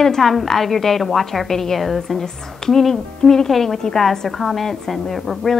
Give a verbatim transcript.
The time out of your day to watch our videos and just communi communicating with you guys through comments, and we're, we're really